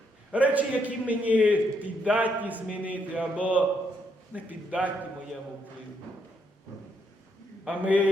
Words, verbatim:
Речі, які мені піддатні змінити або не піддатні моєму впливу. А ми